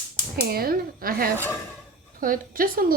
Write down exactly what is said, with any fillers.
pan, I have put just a little